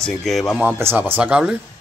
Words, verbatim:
Así que vamos a empezar a pasar cable.